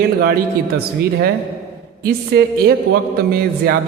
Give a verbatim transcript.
रेलगाड़ी की तस्वीर है। इससे एक वक्त में ज़्यादा